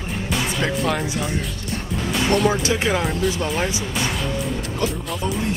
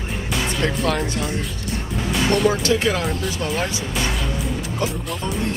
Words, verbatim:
It's big fines out here. One more ticket, I lose my license. Go through police.